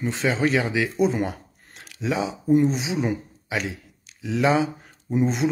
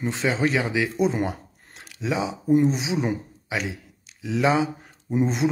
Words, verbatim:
nous faire regarder au loin, là où nous voulons aller, là où nous voulons